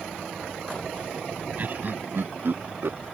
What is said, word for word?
(no speech)